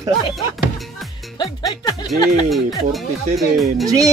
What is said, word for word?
G forty-seven. G